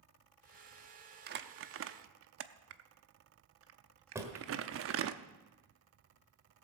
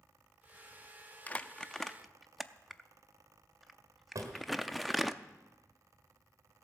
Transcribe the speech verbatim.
(no speech)